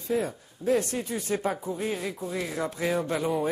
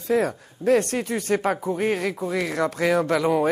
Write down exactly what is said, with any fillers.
faire. Mais si tu sais pas courir et courir après un ballon